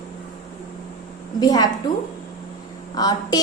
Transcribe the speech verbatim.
we have to uh, take